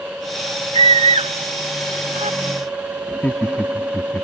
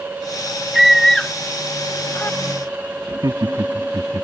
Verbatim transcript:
(no speech)